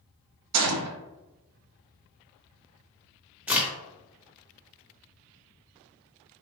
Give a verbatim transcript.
(no speech)